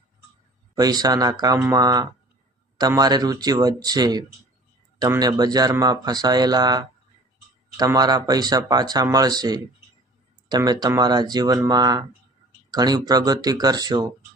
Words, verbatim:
પૈસાના કામમાં તમારી રુચિ વધશે. તમને બજારમાં ફસાયેલા તમારા પૈસા પાછા મળશે. તમે તમારા જીવનમાં ઘણી પ્રગતિ કરશો.